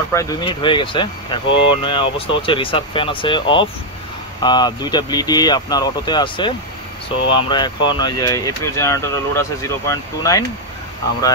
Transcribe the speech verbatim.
প্রায় দুই মিনিট হয়ে গেছে। এখন অবস্থা হচ্ছে রিসার্ভ ফ্যান আছে অফ, দুইটা ব্লিডি আপনার অটোতে আছে। সো আমরা এখন ওই যে এপিএল জেনারেটরের লোড আছে জিরো পয়েন্ট টু নাইন, আমরা